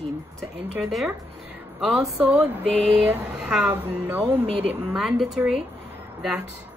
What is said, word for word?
to enter there. Also, they have now made it mandatory that